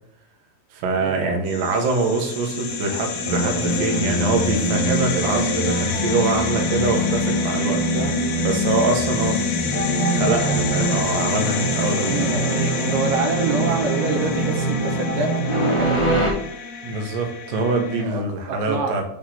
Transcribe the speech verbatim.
فيعني العظمة بص وصلت لحد لحد فين، يعني هو بيفهمك العصر ده كان فيه لغة عاملة كده واختفت مع الوقت. بس هو أصلا هو خلقها، فاهم؟ هو عملها من أول وجديد. هو العالم اللي هو عمله ده اللي تحس انت صدقت. بالظبط، هو دي أق- الحلاوة اقنعك. بتاعت